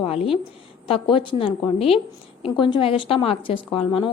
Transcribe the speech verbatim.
చేసుకోవాలి. తక్కువ వచ్చింది అనుకోండి ఇంకొంచెం ఎక్స్ట్రా మార్క్ చేసుకోవాలి మనం.